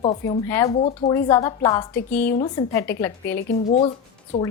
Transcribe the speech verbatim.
perfume है वो थोड़ी ज़्यादा प्लास्टिकी यू नो सिंथेटिक लगती है, लेकिन वो